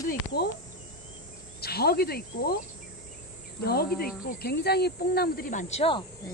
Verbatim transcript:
있고 저기도 있고 여기도 있고 굉장히 뽕나무들이 많죠.